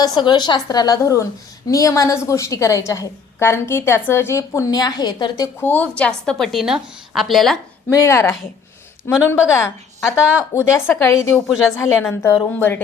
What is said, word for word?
सगळं शास्त्राला धरून नियमानच गोष्टी करायच्या आहेत, कारण की त्याचं जे पुण्य आहे तर ते खूप जास्त पटीनं आपल्याला मिळणार आहे. म्हणून बघा, आता उद्या सकाळी देवपूजा झाल्यानंतर उंबरठे